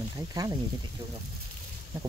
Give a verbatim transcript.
mình thấy khá là nhiều trên thị trường rồi. Nó cũng